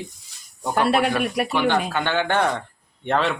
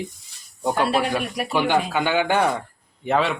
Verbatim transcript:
ఒక కందగడ్డ యాభై రూపాయలు